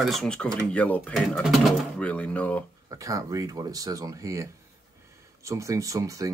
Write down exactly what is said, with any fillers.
This one's covered in yellow paint. I don't really know. I can't read what it says on here. Something, something.